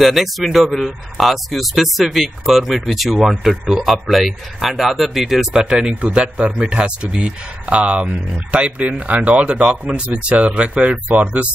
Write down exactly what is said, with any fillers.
The next window will ask you specific permit which you wanted to apply, and other details pertaining to that permit has to be um, typed in, and all the documents which are required for this